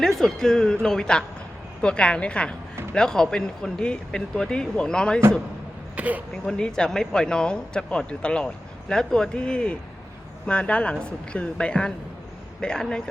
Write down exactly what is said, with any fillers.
ที่สุดคือโนบิตะตัวกลางเนี่ยค่ะแล้วเขาเป็นคนที่เป็นตัวที่ห่วงน้องมากที่สุดเป็นคนที่จะไม่ปล่อยน้องจะกอดอยู่ตลอดแล้วตัวที่มาด้านหลังสุดคือไบอันไบอันนั่น